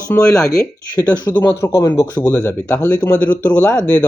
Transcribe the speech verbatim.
সময় লাগে সেটা শুধুমাত্র কমেন্ট বক্সে বলে যাবে, তাহলে তোমাদের উত্তরগুলো দিয়ে